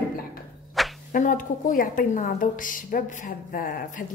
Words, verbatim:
بلاك. لانه هاد كوكو يعطينا ذوق الشباب في هاد في هاد